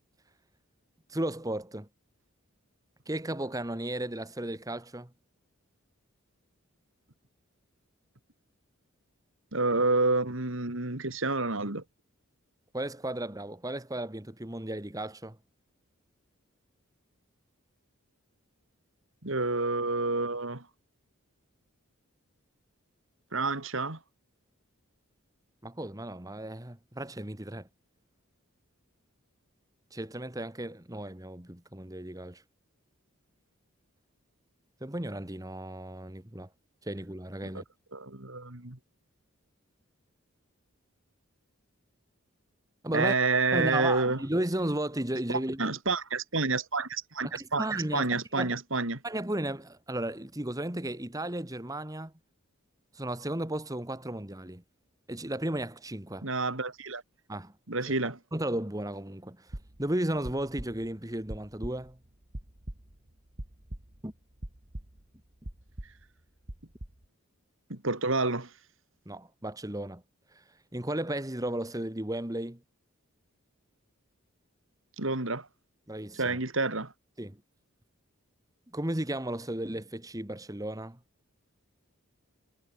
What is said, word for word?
Sullo sport. Chi è il capocannoniere della storia del calcio? Ehm, Cristiano Ronaldo. Quale squadra, bravo, quale squadra ha vinto più mondiali di calcio? Eh, Francia? Ma cosa? Ma no, ma eh, Francia è ventitré. Certamente anche noi abbiamo più mondiali di calcio. Sei un po' ignorantino, Nicola. Cioè, Nicola, raga, io- Ehm, Vabbè, ormai ormai andiamo eh, avanti. Dove si sono svolti i, gio- i giochi? Spagna, Spagna, Spagna, Spagna, Ma Spagna, che Spagna, Spagna? Spagna, Spagna, Spagna, Spagna. Spagna pure ne- Allora, ti dico solamente che Italia e Germania sono al secondo posto con quattro mondiali. E ci- la prima ne ha cinque. No, Brasile. Ah, sì, Brasile. non te la do buona comunque. Dove si sono svolti i giochi olimpici del novantadue? Portogallo. No, Barcellona. In quale paese si trova lo stadio di Wembley? Londra. Cioè, Bravissimo. Inghilterra. Sì. Come si chiama lo stadio dell'F C Barcellona?